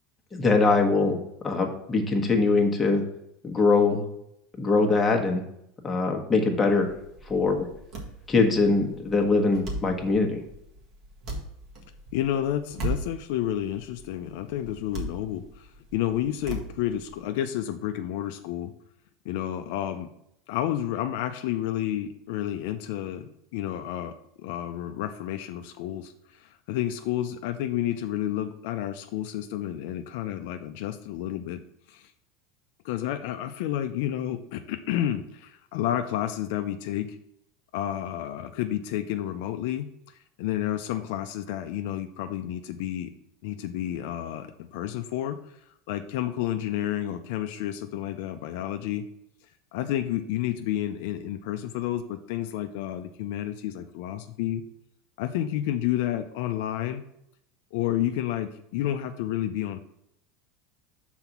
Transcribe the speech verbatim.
then I will, uh, be continuing to grow grow that and, uh, make it better for kids in that live in my community. You know, that's that's actually really interesting. I think that's really noble. You know, when you say creative school, I guess it's a brick and mortar school. You know, um, I was I'm actually really really into you know uh, uh, re- reformation of schools. I think schools. I think we need to really look at our school system and, and kind of like adjust it a little bit because I, I I feel like you know a lot of classes that we take uh, could be taken remotely, and then there are some classes that you know you probably need to be need to be uh, in person for, like chemical engineering or chemistry or something like that, biology. I think you you need to be in, in, in person for those, but things like uh, the humanities, like philosophy, I think you can do that online, or you can like you don't have to really be on